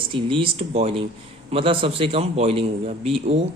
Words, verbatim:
least boiling मतलब सबसे कम boiling हो गया, बी ओ